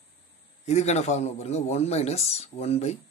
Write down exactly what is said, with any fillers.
இதுக்கான ஃபார்முலா பாருங்க one minus one by